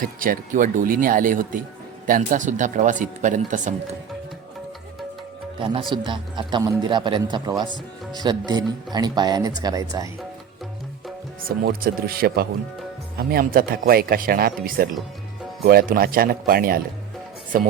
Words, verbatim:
खच्चर किंवा डोलीने आले होते त्यांचासुद्धा प्रवास इथपर्यंत संपतो. त्यांनासुद्धा आता मंदिरापर्यंतचा प्रवास श्रद्धेने आणि पायानेच करायचा आहे. समोरचं दृश्य पाहून आम्ही आमचा थकवा एका क्षणात विसरलो. डोळ्यातून अचानक पाणी आलं. समोर